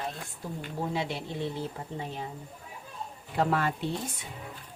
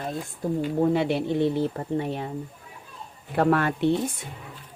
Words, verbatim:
Guys, tumubo na din, ililipat na yan. Kamatis.